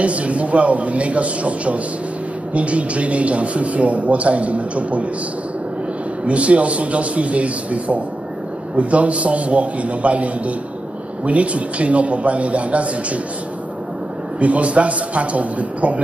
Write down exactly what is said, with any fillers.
The removal of illegal structures hindering drainage and free flow of water in the metropolis. You see also just a few days before, we've done some work in Obalende. We need to clean up Obalende, and that's the truth. Because that's part of the problem.